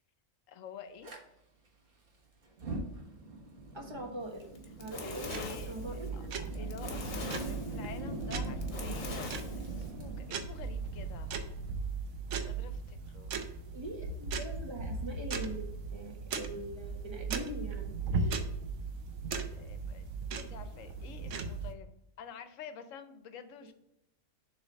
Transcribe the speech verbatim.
هو ايه؟ اسرع طائر. عارفة اسرع طائر؟ ايه اللي هو اسرع طائر في العالم ده؟ عارفاه، اسمه اسمه غريب كده، مش قادرة افتكره. ليه درجة اسماء ال- البني ادمين يعني؟ انت عارفة ايه اسمه؟ طيب انا عارفاه بس انا بجد مش